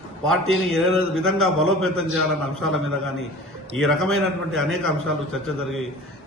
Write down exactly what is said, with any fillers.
పార్టీని ఏ విధంగా బలోపేతం చేయాలన్న అంశాల మీద కానీ ఈ రకమైనటువంటి అనేక అంశాలు చర్చ జరిగి